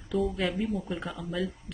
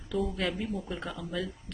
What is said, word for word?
तो वह भी मोकल का अमल